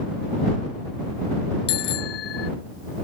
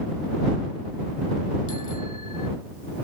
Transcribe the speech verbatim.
(no speech)